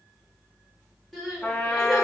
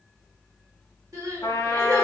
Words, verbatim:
(no speech)